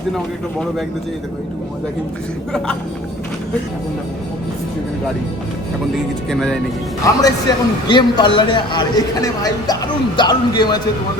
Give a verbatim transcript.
দিন আমাকে একটা বড় ব্যাগ দিয়েছে, দেখো এইটুকু মজা কিনছি। এখন দেখো গাড়ি, এখন দেখি কিছু কেনা যায় নাকি। আমরা এসেছি এখন গেম পার্লারে, আর এখানে ভাই দারুণ দারুণ গেম আছে তোমাদের